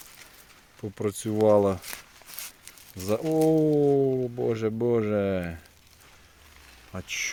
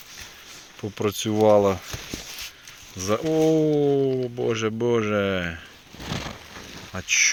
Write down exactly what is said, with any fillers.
попрацювала за... О, боже, боже. А